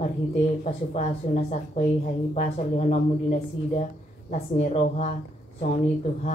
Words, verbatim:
Parhite pasupasu nasakoi hai pasal liha nomu dinasida lasni roha soni Tuhan